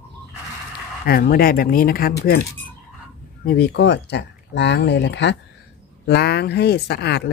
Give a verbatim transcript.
อ่าเมื่อได้แบบนี้นะคะเพื่อนแม่วีก็จะล้างเลยนะคะล้างให้สะอาด